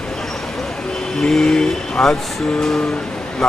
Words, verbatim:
मी आज